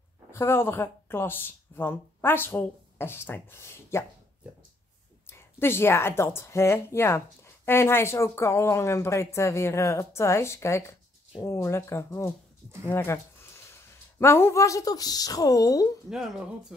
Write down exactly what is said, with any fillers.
geweldige klas van basisschool Essenstein. Ja. Dus ja, dat, hè. Ja. En hij is ook al lang en breed uh, weer uh, thuis. Kijk. Oeh, lekker. Oh, lekker. Maar hoe was het op school? Ja, wel goed.